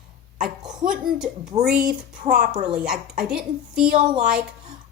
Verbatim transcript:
I couldn't breathe properly. I, I didn't feel like